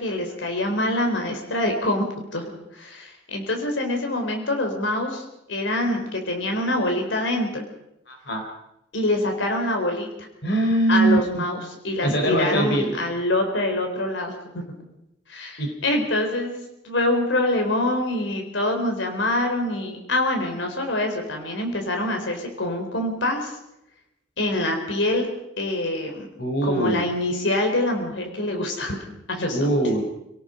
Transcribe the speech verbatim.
que les caía mal la maestra de cómputo. Entonces, en ese momento los mouse eran que tenían una bolita dentro Ajá. y le sacaron la bolita a los mouse y las Entonces, tiraron al lote del otro lado. Entonces fue un problemón y todos nos llamaron y... Ah, bueno, y no solo eso, también empezaron a hacerse con un compás en la piel, eh, uh. como la inicial de la mujer que le gusta a los hombres. Uh.